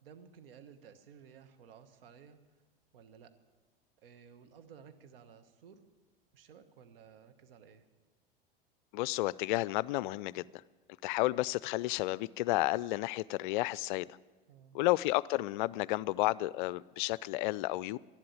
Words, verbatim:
ده ممكن يقلل تأثير الرياح والعواصف عليا ولا لأ؟ آه، والأفضل أركز على السور والشبك ولا أركز على إيه؟ بص، هو اتجاه المبنى مهم جدا. انت حاول بس تخلي الشبابيك كده أقل ناحية الرياح السايدة، مم. ولو في أكتر من مبنى جنب بعض آه، بشكل ال أو يو